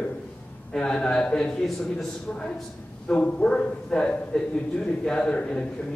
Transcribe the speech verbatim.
And, uh, and he, so he describes the work that, that you do together in a community.